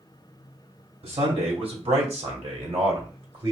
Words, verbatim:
The Sunday was a bright Sunday in autumn.